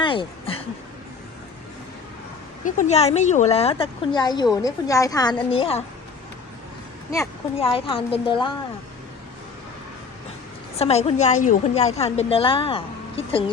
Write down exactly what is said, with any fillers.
นี่คุณยายไม่อยู่แล้วแต่คุณยายอยู่นี่คุณยายทานอันนี้ค่ะเนี่ยคุณยายทานเบนเดล่าสมัยคุณยายอยู่คุณยายทานเบนเดล่าคิดถึง